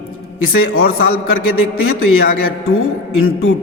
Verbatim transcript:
इसे और सॉल्व करके देखते हैं तो ये आ गया टू इंटू